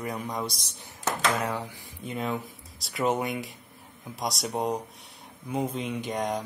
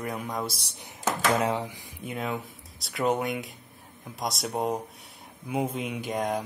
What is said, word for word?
real mouse, gonna, you know, scrolling, impossible, moving uh,